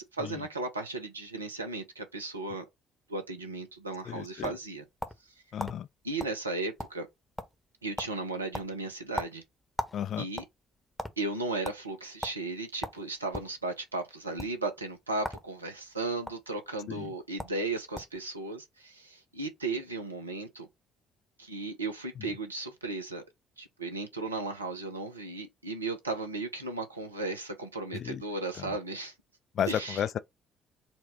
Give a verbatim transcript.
fazendo Sim. aquela parte ali de gerenciamento que a pessoa do atendimento da Lan House sei, sei. fazia. Uhum. E nessa época, eu tinha um namoradinho da minha cidade. Uhum. E eu não era fluxicheiro, tipo, estava nos bate-papos ali, batendo papo, conversando, trocando Sim. ideias com as pessoas. E teve um momento que eu fui pego de surpresa. Tipo, ele entrou na Lan House e eu não vi. E eu tava meio que numa conversa comprometedora, Eita. sabe? Mas a conversa